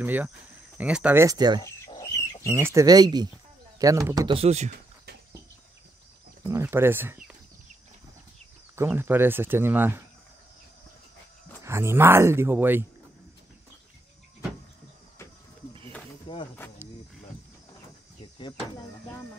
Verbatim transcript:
mío, en esta bestia, ¿ve? En este baby, que anda un poquito sucio. ¿Cómo les parece? ¿Cómo les parece este animal? Animal, dijo Buey. Que sepan,